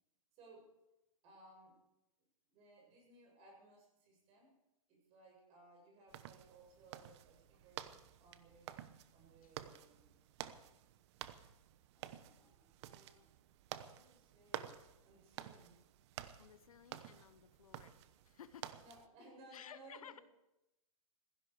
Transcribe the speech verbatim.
So um, the, this new Atmos system, it's like uh, you have like also a speaker on the on the on the ceiling and on the floor. no, no, no, no.